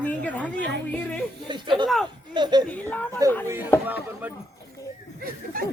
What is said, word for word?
நீங்க தாண்டி என் உயிர் இல்லாம